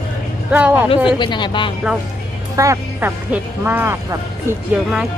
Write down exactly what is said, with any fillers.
เราอะรู้สึกเป็นยังไงบ้างเราแซ่บแต่เผ็ดมากแบบพริกเยอะมาก